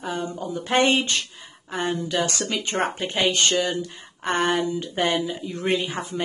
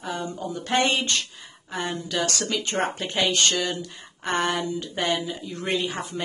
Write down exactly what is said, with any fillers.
um, on the page and uh, submit your application, and then you really have